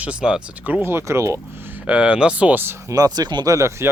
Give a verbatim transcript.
шістнадцять. Кругле крило. Насос на цих моделях, як